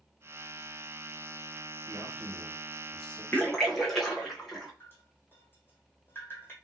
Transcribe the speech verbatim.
The afternoon was so